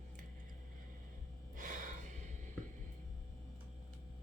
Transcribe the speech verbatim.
(no speech)